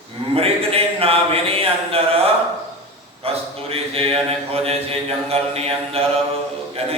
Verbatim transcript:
મૃગની નાભીની અંદર કસ્તુરી છે અને ખોજે છે જંગલની અંદર.